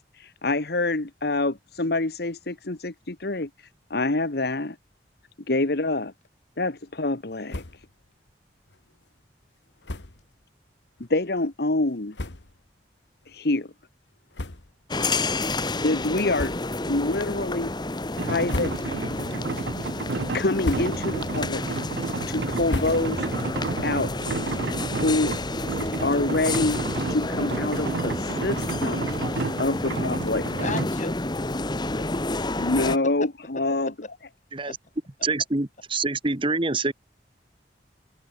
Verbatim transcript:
I heard uh, somebody say six and sixty-three. I have that. Gave it up. That's public. They don't own here. We are literally private, coming into the public to pull those out who are ready to come out of the system of the public. No public. sixty, sixty-three and sixty.